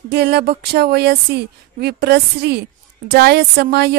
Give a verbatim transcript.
गेला भक्षा वयासी विप्रश्री जाय समाय